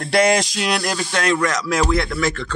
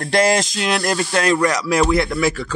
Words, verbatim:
Dash in, everything rap, man. We had to make a